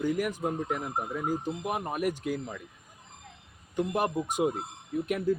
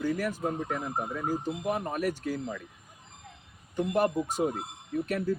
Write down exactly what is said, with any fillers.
brilliance ಬಂದ್ಬಿಟ್ಟು ಏನಂತಂದರೆ ನೀವು ತುಂಬ ನಾಲೆಜ್ ಗೇನ್ ಮಾಡಿ, ತುಂಬ ಬುಕ್ಸ್ ಓದಿ, ಯು ಕ್ಯಾನ್ ಬಿ